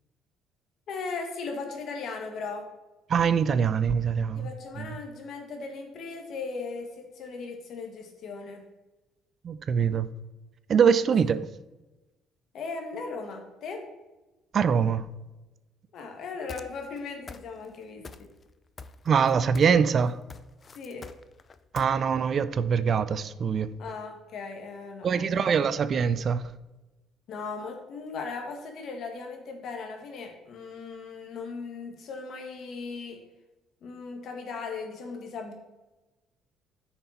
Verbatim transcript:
Eh sì, lo faccio in italiano però. Ah, in italiano, in Ti italiano. faccio management delle imprese, sezione direzione e gestione. Ho capito. E dove studi te? E a Roma, te? A Roma. Ah, e allora probabilmente ci siamo anche visti. Ma la Sapienza? Sì. Ah, no, no, io a Tor Vergata studio. Ah, ok, eh, no. Come ti trovi alla Sapienza? No, mo- mm, guarda, posso dire relativamente bene, alla fine mm, non sono mai mm, capitate, diciamo, disab-